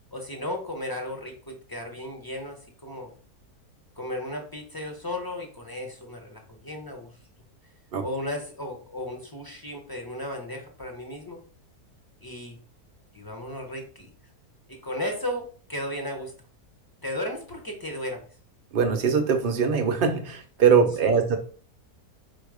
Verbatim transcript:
O si no, comer algo rico y quedar bien lleno, así como comer una pizza yo solo y con eso me relajo bien a gusto. Oh. O, unas, o, o un sushi, pedir una bandeja para mí mismo y, y vámonos riquis. Y con eso quedo bien a gusto. Te duermes porque te duermes. Bueno, si eso te funciona igual, pero Sí. eh, hasta